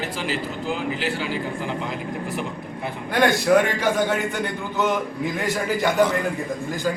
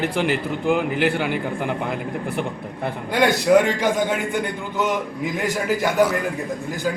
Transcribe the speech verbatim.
नेतृत्व निलेश राणे करताना पाहायला कसं बघतात, काय सांगतात? नाही नाही, शहर विकास आघाडीचं नेतृत्व निलेश राणे ज्यादा मेहनत घेतात. निलेश राणे